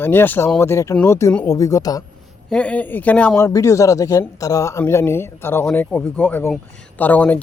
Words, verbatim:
নিয়ে আসলাম আমাদের একটা নতুন অভিজ্ঞতা। এখানে আমার ভিডিও যারা দেখেন তারা আমি জানি তারা অনেক অভিজ্ঞ এবং তারা অনেক